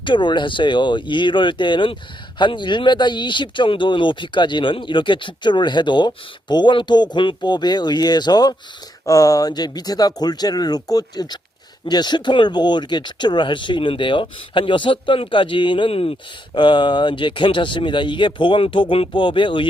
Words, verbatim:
축조를 했어요. 이럴 때는 한 일 미터 이십 정도 높이까지는 이렇게 축조를 해도 보강토 공법에 의해서 어 이제 밑에다 골재를 넣고 이제 수평을 보고 이렇게 축조를 할 수 있는데요. 한 여섯 던까지는 어 이제 괜찮습니다. 이게 보강토 공법에 의해